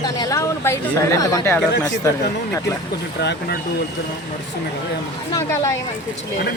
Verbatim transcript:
తను ఎలా బయట నాకు అలా ఏమనిపించలేదు.